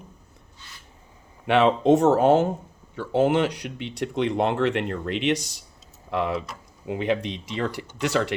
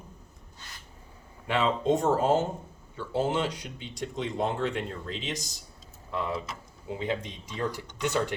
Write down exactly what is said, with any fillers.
Now, overall, your ulna should be typically longer than your radius. Uh, when we have the disarticulation